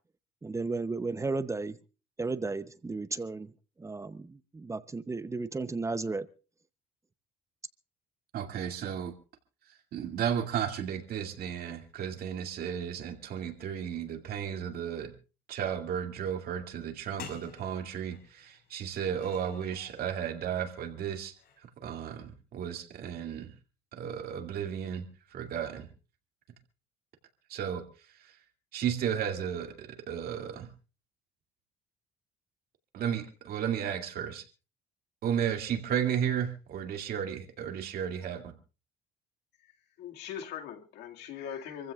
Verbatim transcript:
And then when when Herod died, Herod died, they returned um, back to they, they returned to Nazareth. Okay, so that would contradict this then, because then it says in twenty-three, the pains of the childbirth drove her to the trunk of the palm tree. She said, "Oh, I wish I had died, for this um, was in uh, oblivion, forgotten." So she still has a. Uh, let me well, let me ask first. Umair, is she pregnant here, or did she already, or did she already have one? She's pregnant, and she, I think, in the